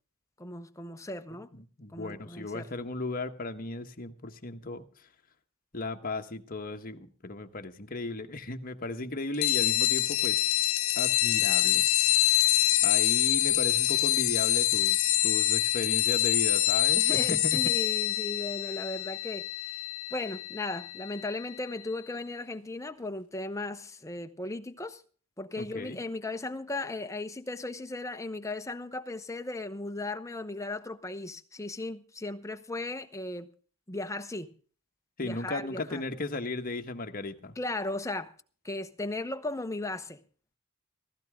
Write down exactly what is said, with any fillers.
como, como ser, ¿no? Bueno, Como si en yo voy a estar ser. en un lugar, para mí es cien por ciento la paz y todo eso, y- pero me parece increíble, me parece increíble y al mismo tiempo, pues, admirable. Ahí me parece un poco envidiable tu, tus experiencias de vida, ¿sabes? Sí, sí, bueno, la verdad que, bueno, nada, lamentablemente me tuve que venir a Argentina por un temas eh, políticos, porque Ok, yo mi- en mi cabeza nunca, eh, ahí sí te soy sincera, en mi cabeza nunca pensé de mudarme o emigrar a otro país. Sí, sí, siempre fue eh, viajar, sí, sí, nunca, viajar, nunca tener viajar. que salir de Isla Margarita. Claro, o sea, que es tenerlo como mi base.